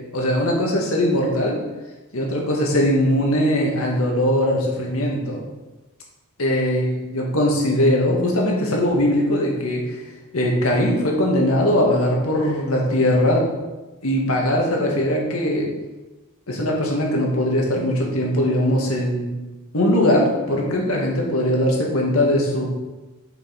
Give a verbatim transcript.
O sea, una cosa es ser inmortal y otra cosa es ser inmune al dolor, al sufrimiento. Eh, yo considero, justamente es algo bíblico de que eh, Caín fue condenado a vagar por la tierra y pagar se refiere a que es una persona que no podría estar mucho tiempo, digamos, en un lugar porque la gente podría darse cuenta de su